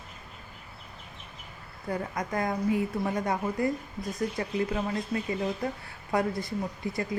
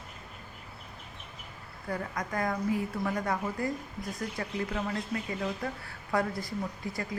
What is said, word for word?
तर आता मी तुम्हाला दाखवते, जसं चकलीप्रमाणेच मी केलं होतं. फार जशी मोठी चकली